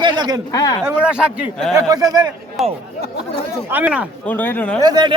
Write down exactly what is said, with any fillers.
দেখেন হ্যাঁ সাক্ষী আমি না কোন